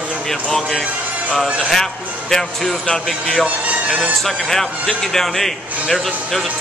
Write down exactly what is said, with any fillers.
We're going to be in a ball game. Uh, the half down two is not a big deal, and then the second half we did get down eight, and there's a there's a